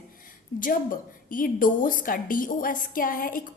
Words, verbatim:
जब ये डोस का डी ओ एस क्या है, एक